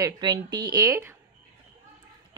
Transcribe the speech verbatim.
twenty-eight,